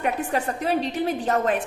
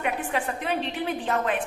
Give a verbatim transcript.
Practice कर सकते हो एंड डिटेल में दिया हुआ है।